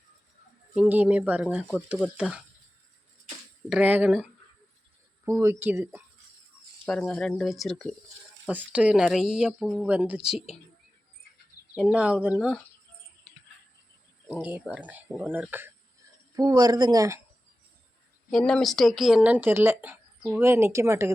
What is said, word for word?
இங்கேயுமே பாருங்கள் கொத்து கொத்தா ட்ராகனு பூ வைக்கிது பாருங்கள், ரெண்டு வச்சுருக்கு. ஃபஸ்ட்டு நிறைய பூ வந்துச்சு. என்ன ஆகுதுன்னா இங்கே பாருங்கள், இங்கே ஒன்று இருக்குது, பூ வருதுங்க. என்ன மிஸ்டேக்கு என்னன்னு தெரில, பூவே நிற்க மாட்டேங்குது.